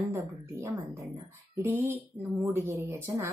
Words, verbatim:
ಮಂದ ಬುದ್ಧಿಯ ಮಂದಣ್ಣ. ಇಡೀ ಮೂಡಿಗೆರೆಯ ಜನ